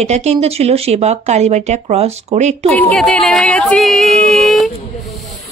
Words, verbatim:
এটা কিন্তু ছিল সেবক কালীবাড়িটা ক্রস করে একটু নেমে গেছি।